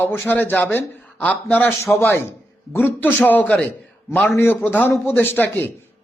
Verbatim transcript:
অবসরে যাবেন, আপনারা সবাই গুরুত্ব সহকারে মাননীয় প্রধান উপদেষ্টাকে